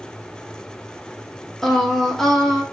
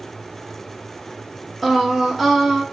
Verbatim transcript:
Uh, uh,